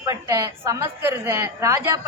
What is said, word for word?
பட்ட சமஸ்கிருத ராஜா